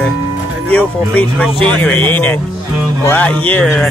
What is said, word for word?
Beautiful piece of machinery, ain't it? Well, that year